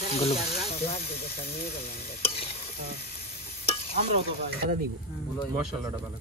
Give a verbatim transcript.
গলু আমরা তো ভালো দিব মশলাটা ভালো